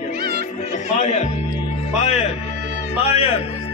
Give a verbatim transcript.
Fire! Fire! Fire!